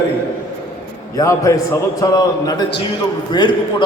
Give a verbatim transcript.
యాభై సంవత్సరాల నట జీవితం వేడుక కూడా